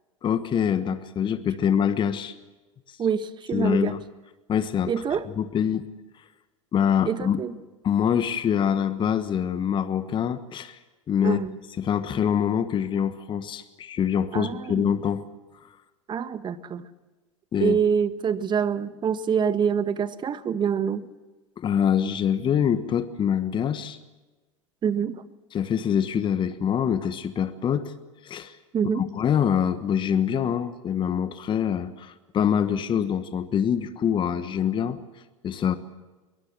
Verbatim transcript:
OK, donc ça veut dire que tu es malgache, Oui, je suis si malgache. d'ailleurs. Ouais, c'est un Et très toi? beau pays. Et Bah, toi, m tu es? moi, je suis à la base, heu, marocain, mais Ah. ça fait un très long moment que je vis en France. Je vis en France depuis Ah. longtemps. Ah d'accord. Et Et tu as déjà pensé aller à Madagascar ou bien non? Bah, j'avais une pote malgache Mmh mh. qui a fait ses études avec moi, on était super potes. Mmh Donc en mh. vrai, heu, bah, j'aime bien, hein. Elle m'a montré, heu, pas mal de choses dans son pays, du coup, heu, j'aime bien et ça